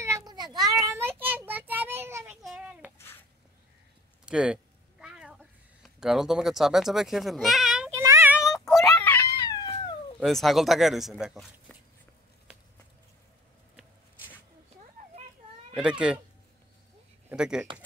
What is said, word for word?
কে গারল তোমাকে চাবায় চাবায় খেয়ে ফেলবে? ওই ছাগল তাকায় রয়েছে দেখো। এটা কে? এটা কে?